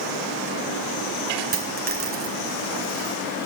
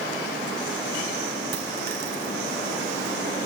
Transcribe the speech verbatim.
(no speech)